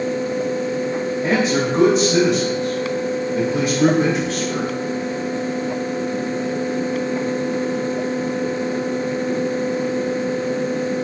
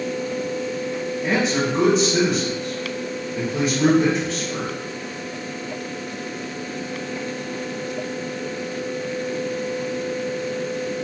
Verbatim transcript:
Ants are good citizens. They place group interests first.